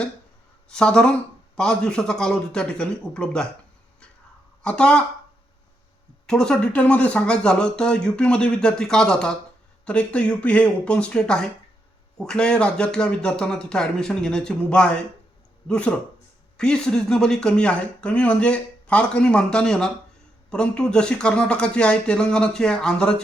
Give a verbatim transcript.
साधारण पाच दिवसाचा कालावधी त्या ठिकाणी उपलब्ध आहे. आता थोडंसं डिटेलमध्ये सांगायचं झालं तर यू पीमध्ये विद्यार्थी का जातात, तर एक तर यू पी हे ओपन स्टेट आहे, कुठल्याही राज्यातल्या विद्यार्थ्यांना तिथे ॲडमिशन घेण्याची मुभा आहे. दुसरं, फीस रिजनेबली कमी आहे. कमी म्हणजे फार कमी म्हणता नाही येणार, परंतु जशी कर्नाटकाची आहे, तेलंगणाची आहे, आंध्राची